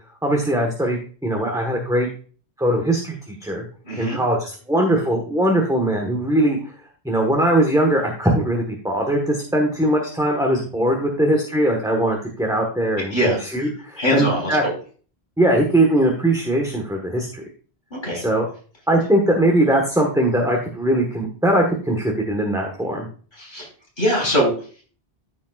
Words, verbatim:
Obviously, I studied, you know, I had a great photo history teacher in college, this wonderful, wonderful man who really, you know, when I was younger, I couldn't really be bothered to spend too much time. I was bored with the history. Like, I wanted to get out there and, and Yes, shoot. And hands-on, let's that, go. yeah, he gave me an appreciation for the history. Okay. So I think that maybe that's something that I could really, con- that I could contribute in, in that form. Yeah, so